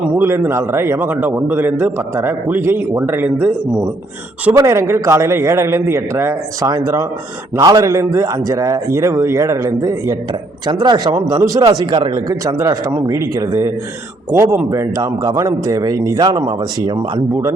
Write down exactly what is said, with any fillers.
மூணுலேருந்து நாலரை, யமகண்டம் ஒன்பதுலேருந்து பத்தரை, குளிகை ஒன்றரைலேருந்து மூணு. சுப நேரங்கள் காலையில் ஏழரைலேருந்து எட்டரை, சாயந்தரம் நாலரைலேருந்து அஞ்சரை, இரவு ஏழரைலேருந்து எட்டரை. சந்திராஷ்டமம் தனுசு ராசிக்காரர்களுக்கு சந்திராஷ்டமம் நீடிக்கிறது. கோபம் வேண்டாம், கவனம் தேவை, நிதானம் அவசியம், அன்புடன்